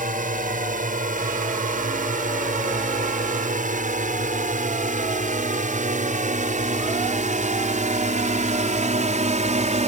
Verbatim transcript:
(no speech)